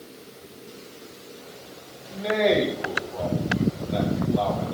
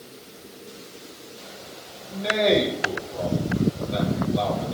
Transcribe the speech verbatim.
Nay, quoth Robin, for that was louder